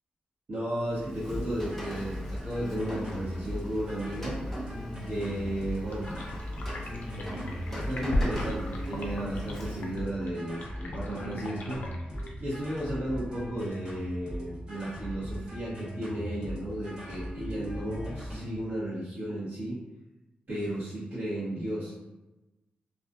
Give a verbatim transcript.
No, es que te cuento de que acabo de tener una conversación con una amiga que, bueno, bastante interesante, que ella era bastante seguidora del Papa Francisco, y estuvimos hablando un poco de, de la filosofía que tiene ella, ¿no? De que ella no sigue una religión en sí, pero sí cree en Dios.